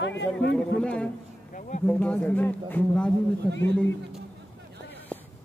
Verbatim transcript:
field खुला है, गेंदबाजी में गेंदबाजी में तब्दीली